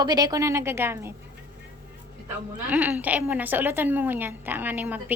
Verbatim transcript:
Ubiday ko na nagagamit. Itaw mo na? Mm-mm, kain mo na. Sa ulutan mo ngunyan. Tanganing magpik.